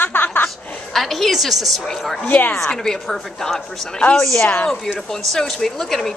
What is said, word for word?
And he's just a sweetheart. Yeah. He's going to be a perfect dog for somebody. He's oh, yeah. so beautiful and so sweet. Look at him. He